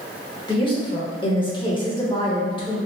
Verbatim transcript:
The use of in this case is divided between